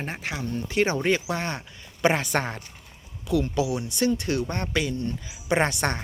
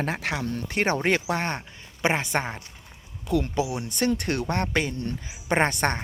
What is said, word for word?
วัฒนธรรมที่เราเรียกว่าปราสาทภูมิโปนซึ่งถือว่าเป็นปราสาท